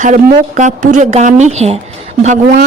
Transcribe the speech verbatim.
हर मौका पुरोगामी है। भगवान